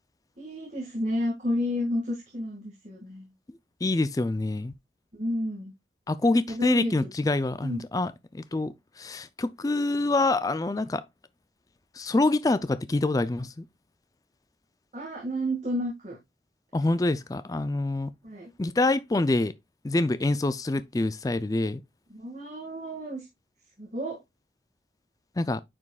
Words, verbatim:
いいですね。アコギほんと好きなんですよね。いいですよね。うん。アコギとえ、だっエレキのて、違いはあるんです。うん。あ、えっと、曲は、あの、なんか、ソロギターとかって聞いたことあります？あ、なんとなく。あ、本当ですか？あの、はい。ギター一本で全部演奏するっていうスタイルで、ああ、すすごっ。なんか、